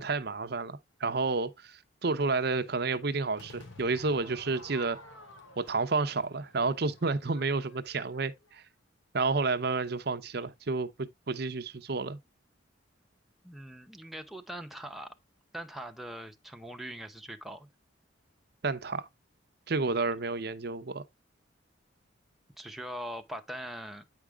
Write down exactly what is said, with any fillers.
太麻烦了，然后做出来的可能也不一定好吃。有一次我就是记得我糖放少了，然后做出来都没有什么甜味，然后后来慢慢就放弃了，就不不继续去做了。嗯，应该做蛋挞，蛋挞的成功率应该是最高的。蛋挞，这个我倒是没有研究过。只需要把蛋